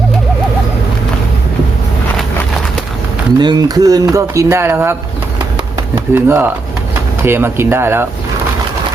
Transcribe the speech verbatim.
หนึ่งคืนก็กินได้แล้วครับหนึ่งคืนก็เทมากินได้แล้ว